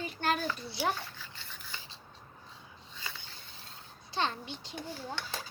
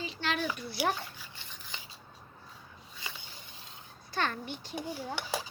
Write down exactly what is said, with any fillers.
İlk nerede duracak? Tamam, bir iki buraya.